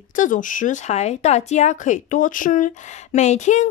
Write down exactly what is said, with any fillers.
这种食材大家可以多吃，每天